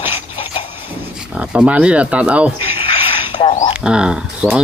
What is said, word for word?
ประมาณนี้แหละตัดเอาอ่าสอง